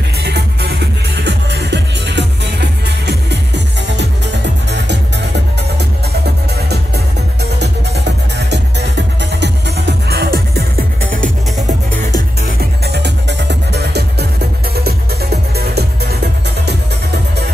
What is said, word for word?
(no speech)